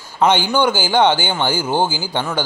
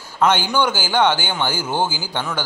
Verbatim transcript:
ஆனால் இன்னொரு கையில் அதே மாதிரி ரோகிணி தன்னோட